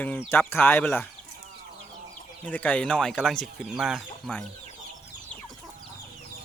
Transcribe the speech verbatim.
จับขายไปล่ะนี่แต่ไก่น้อยกำลังสิขึ้นมาใหม่